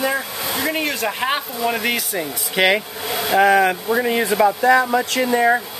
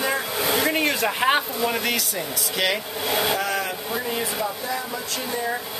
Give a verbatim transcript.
there, you're going to use a half of one of these things, okay? Uh, we're going to use about that much in there.